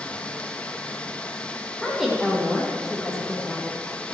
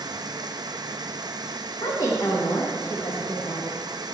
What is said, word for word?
I think Eleanor, Sir Preston replied.